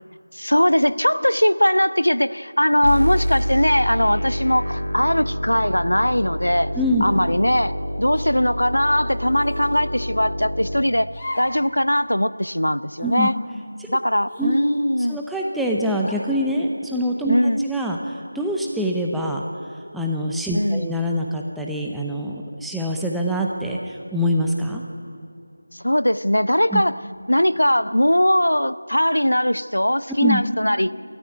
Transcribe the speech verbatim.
そうですね、ちょっと心配になってきてて、あの、もしかしてね、あの、私も会える機会がないので、うん。あまりね、どうしてるのかなってたまに考えてしまっちゃって、一人で大丈夫かなと思ってしまうんですようん。ね。じゃだからうん、そのかえって、じゃあ逆にね、そのお友うん。達がどうしていれば、あの、心配にならなかったり、あの、幸せだなって思いますか？そうですね、誰うん。か何かもう頼りになる人、好きなうん。人なり